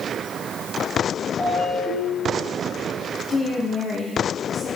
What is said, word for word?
Do you marry